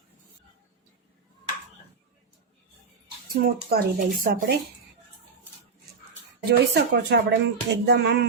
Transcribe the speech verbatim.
Smooth કરી દઈશું આપણે. જોઈ શકો છો આપણે એકદમ આમ